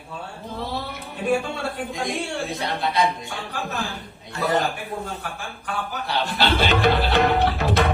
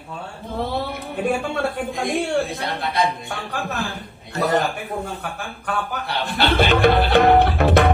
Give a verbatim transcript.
Oh. Jadi itu mana kayak tadi di seangkatan. Seangkatan. Berarti kurang angkatan kelapa. Kelapa.